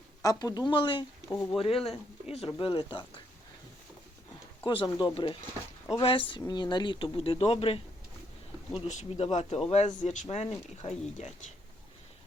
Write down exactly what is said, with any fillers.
А подумали, поговорили і зробили так. Козам добре овес, мені на літо буде добре. Буду собі давати овес з ячменем і хай їдять.